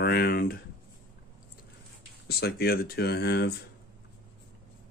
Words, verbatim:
around just like the other two I have.